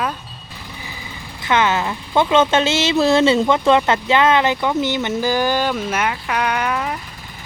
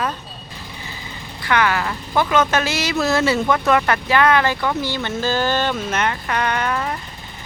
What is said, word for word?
ค่ะพวกโรตารี่มือหนึ่งพวกตัวตัดหญ้าอะไรก็มีเหมือนเดิมนะคะ